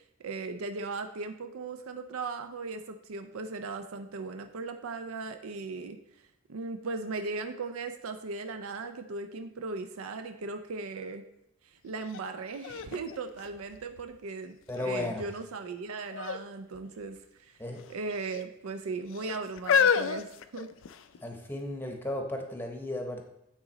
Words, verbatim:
Eh, ya llevaba tiempo como buscando trabajo y esta opción pues era bastante buena por la paga y mm, pues me llegan con esto así de la nada que tuve que improvisar y creo que la embarré totalmente porque Pero eh, bueno, yo no sabía de nada, entonces es- eh, pues sí, muy abrumada con esto. al fin y al cabo parte de la vida, parte